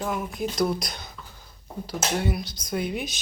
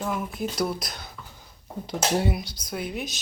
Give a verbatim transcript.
Так, і тут. Тут же він свої вещи.